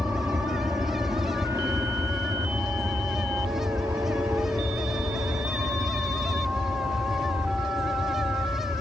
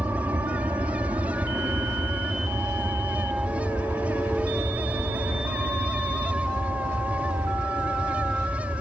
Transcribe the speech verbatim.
(no speech)